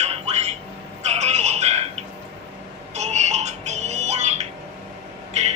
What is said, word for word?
जब कोई कत्ल होता है तो मकतूल